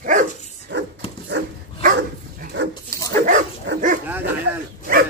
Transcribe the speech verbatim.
لا لا لا